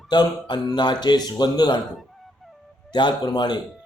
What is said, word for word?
उत्तम अन्नाचे सुगंध जाणतो. त्याचप्रमाणे